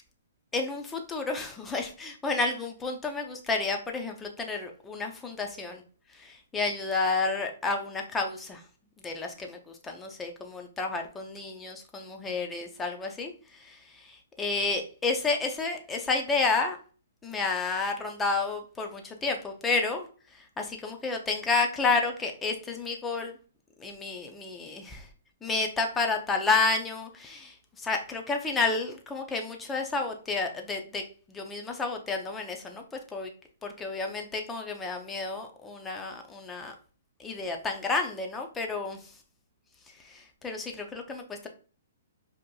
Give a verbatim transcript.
En un futuro o en o en algún punto me gustaría, por ejemplo, tener una fundación y ayudar a una causa de las que me gustan, no sé, como trabajar con niños, con mujeres, algo así. Eh, ese, ese, esa idea me ha rondado por mucho tiempo, pero así como que yo tenga claro que este es mi gol y mi, mi meta para tal año. O sea, creo que al final como que hay mucho de sabotear, de, de yo misma saboteándome en eso, ¿no? Pues por- porque obviamente como que me da miedo una, una idea tan grande, ¿no? Pero, pero sí creo que lo que me cuesta.